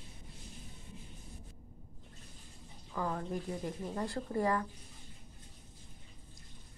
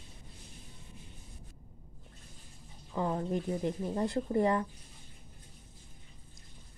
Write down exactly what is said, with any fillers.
और वीडियो देखने का शुक्रिया।